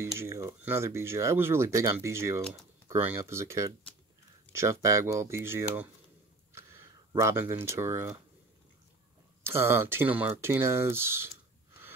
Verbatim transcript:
Biggio, another Biggio. I was really big on Biggio growing up as a kid. Jeff Bagwell, Biggio, Robin Ventura, uh, Tino Martinez,